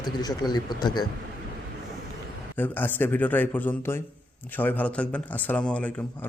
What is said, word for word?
কৃষকরা লিপ্ত থাকে। আজকের ভিডিওটা এই পর্যন্তই। সবাই ভালো থাকবেন। আসসালামু আলাইকুম।